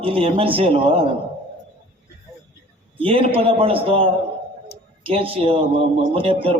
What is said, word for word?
ಇಲ್ಲಿ M L C ಅಲ್ವಾ, ಏನು ಪದ ಬಳಸ್ದ ಕೆ ಸಿ ಮುನಿಯಪ್ಪನವ್ರು